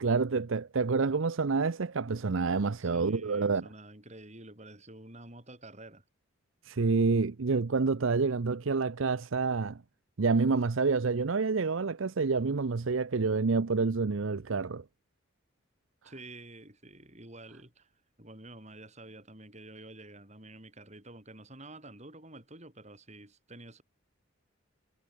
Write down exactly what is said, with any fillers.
Claro, ¿te, te, te acuerdas cómo sonaba ese escape? Sonaba demasiado duro, Sí, ¿verdad? sonaba increíble, pareció una moto carrera. Sí, yo cuando estaba llegando aquí a la casa, ya mi mamá sabía, o sea, yo no había llegado a la casa y ya mi mamá sabía que yo venía por el sonido del carro. Sí, sí, igual, igual mi mamá ya sabía también que yo iba a llegar también en mi carrito, aunque no sonaba tan duro como el tuyo, pero sí tenía eso.